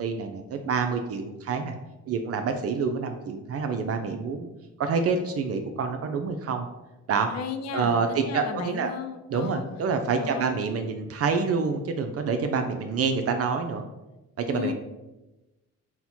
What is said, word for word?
ty này nè tới ba mươi triệu một tháng nè, bây giờ con làm bác sĩ lương có năm triệu một tháng à, bây giờ ba mẹ muốn có thấy cái suy nghĩ của con nó có đúng hay không? Đó, Hay nha, ờ, tính thì ra đó là có nghĩa bạn, là ơ đúng rồi, ờ, tức là phải cho ờ. ba mẹ mình nhìn thấy luôn chứ đừng có để cho ba mẹ mình nghe người ta nói nữa, phải cho ba mẹ Ừm.